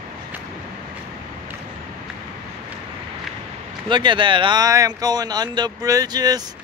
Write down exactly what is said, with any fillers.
Look at that, I am going under bridges.